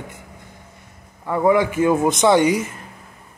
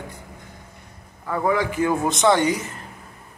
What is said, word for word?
Agora aqui eu vou sair